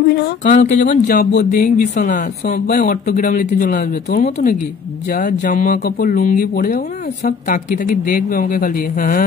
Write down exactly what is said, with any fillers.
কালকে যখন যাবো দেখবি বিছানা সবাই অটোগ্রাম নিতে চলে আসবে তোর মতো নাকি, যা জামা কাপড় লুঙ্গি পরে যাবো না সব তাকি তাকি দেখবে আমাকে খালি। হ্যাঁ